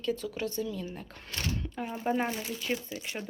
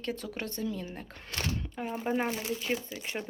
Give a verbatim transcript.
Цукрозамінник. Бананові чіпси, якщо